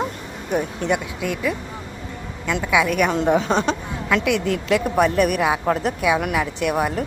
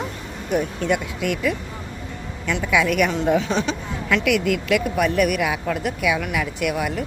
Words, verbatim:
ఇదొక స్ట్రీట్, ఎంత ఖాళీగా ఉందో. అంటే దీంట్లోకి బళ్ళు అవి రాకూడదు, కేవలం నడిచేవాళ్ళు